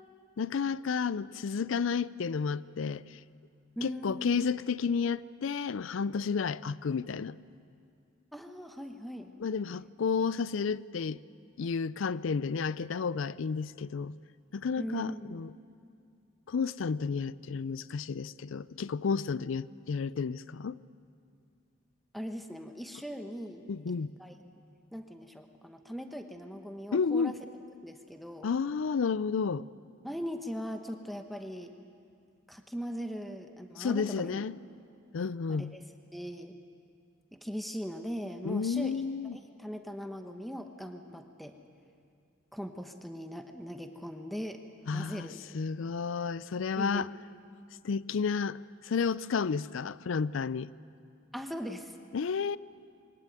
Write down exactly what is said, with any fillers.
なかなかあの続かないっていうのもあって、う結構継ん。続的にやって、まあ、半年ぐらい空くみたいな。ああ、はいはい。まあでも発酵させるっていう観点でね、開けた方がいいんですけど、なかうなかあのん。コンスタントにやるっていうのは難しいですけど、結構コンスタントにや、やられてるんですか？あれですね、もう一週にうんうん。一回、なんて言うんでしょう、あの、溜めといて生ゴミを凍らうんうん。せておくんですけど、ああ、なるほど。毎日はちょっとやっぱり、かき混ぜる、あまあ、そうで泡立てますよね。うんうん。あれですし、厳しいので、うーもう週1ん。回貯めた生ゴミを頑張ってコンポストにな投げ込んで混ぜああ、るすごい。それっていう。は素敵な、それを使うんですかプランターに？あ、そうです。ええ